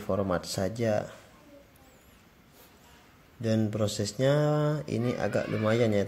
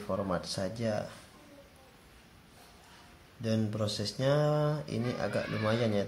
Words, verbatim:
format saja. Dan prosesnya ini agak lumayan ya